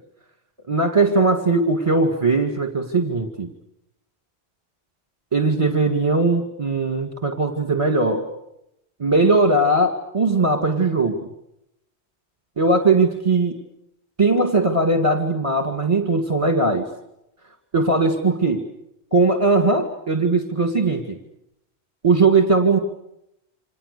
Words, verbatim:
Na questão, assim, o que eu vejo é que é o seguinte, eles deveriam, hum, como é que eu posso dizer melhor? Melhorar os mapas do jogo. Eu acredito que tem uma certa variedade de mapas, mas nem todos são legais. Eu falo isso porque, como, aham, eu digo isso porque é o seguinte, o jogo ele tem algum,